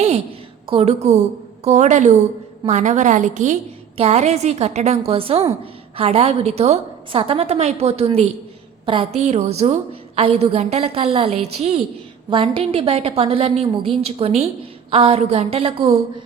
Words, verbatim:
కొడుకు కోడలు మనవరాలికి క్యారేజీ కట్టడం కోసం హడావిడితో సతమతమైపోతుంది. ప్రతిరోజు ఐదు గంటల కల్లా లేచి వంటింటి బయట పనులన్నీ ముగించుకొని ఆరు గంటలకు